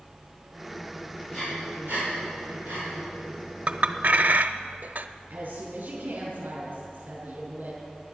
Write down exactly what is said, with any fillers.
As soon as you can, Silas, said the old witch.